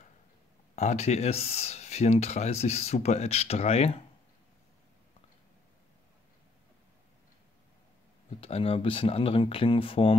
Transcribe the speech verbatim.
A T S vierunddreißig Super Edge drei mit einer bisschen anderen Klingenform.